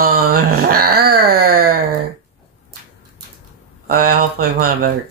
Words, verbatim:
Uh, Alright, hopefully find a better